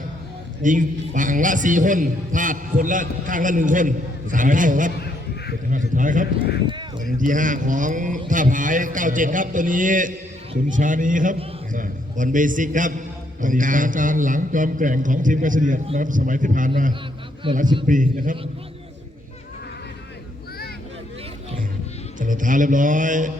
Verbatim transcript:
ยิงฝั่งละสี่คนพลาดคนละข้างละหนึ่งคนสามเท่าครับสุดท้ายครับคนที่ห้าของท่าผายเก้าเจ็ดครับตัวนี้คุณชานีครับบอลเบสิกครับอดีตอาจารย์หลังจอมแกร่งของทีมกระเสียดในสมัยที่ผ่านมาเมื่อหลายสิบปีนะครับกระโดดเท้าเรียบร้อย